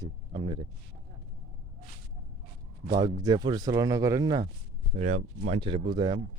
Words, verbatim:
দিচ্ছি আপনারে। বাঘ যে পরিচালনা করেন না, এরা মানুষের বুঝায়